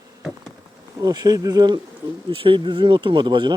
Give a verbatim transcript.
O şey düzel şey düzgün oturmadı bacına.